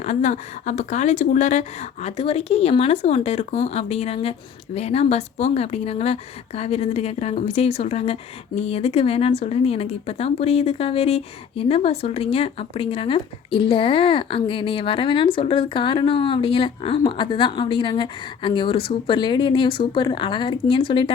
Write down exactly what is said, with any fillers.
அதுதான் அப்போ காலேஜுக்கு உள்ளார அது வரைக்கும் என் மனசு உன்ட்ட இருக்கும் அப்படிங்கிறாங்க. வேணாம் பஸ் போங்க அப்படிங்கிறாங்களா. காவேரி இருந்துட்டு கேட்குறாங்க. விஜய் சொல்கிறாங்க, நீ எதுக்கு வேணான்னு சொல்கிறேன்னு எனக்கு இப்போ தான் புரியுது காவேரி, என்னப்பா சொல்கிறீங்க அப்படிங்கிறாங்க. இல்லை அங்கே என்னைய வர வேணான்னு சொல்கிறது காரணம் அப்படிங்கல. ஆமாம் அதுதான் அப்படிங்கிறாங்க. அங்கே ஒரு சூப்பர் லேடி என்னைய சூப்பர் அழகாக இருக்கீங்கன்னு சொல்லிட்டு